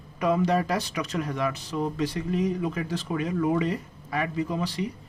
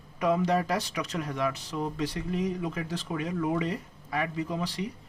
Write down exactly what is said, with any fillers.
term that as structural hazards. So basically look at this code here, load A, add B comma C,